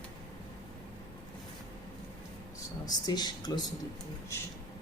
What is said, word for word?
So I'll stitch close to the edge.